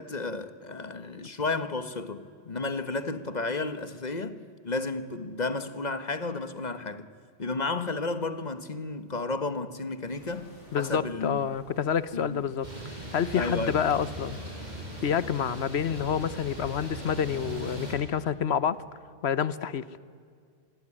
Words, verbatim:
شويه متوسطه، انما الليفلات الطبيعيه الاساسيه لازم ده مسؤول عن حاجه وده مسؤول عن حاجه. بيبقى معاهم خلي بالك برضو مهندسين كهرباء ومهندسين ميكانيكا بالظبط. ال... اه كنت هسألك السؤال ده بالظبط. هل في أيوة حد أيوة. بقى اصلا بيجمع ما بين ان هو مثلا يبقى مهندس مدني وميكانيكا مثلا اتنين مع بعض، ولا ده مستحيل؟